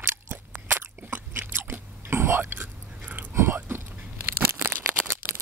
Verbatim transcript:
うまい。うまい。